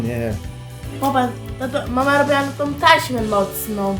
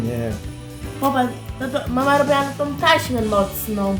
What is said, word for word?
Nie. Papa, tato, mama robiła na tą taśmę mocną.